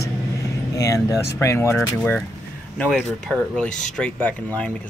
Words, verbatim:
and uh, spraying water everywhere. No way to repair it really straight back in line because